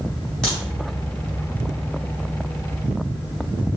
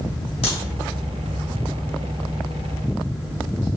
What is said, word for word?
(no speech)